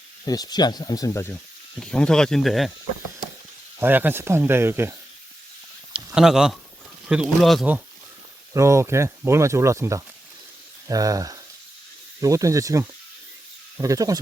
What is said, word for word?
되게 쉽지 않, 않습니다. 지금 이렇게 경사가진데 아 약간 습합니다. 이렇게 하나가 그래도 올라와서 이렇게 먹을만치 올라왔습니다. 야, 요것도 이제 지금 이렇게 조금씩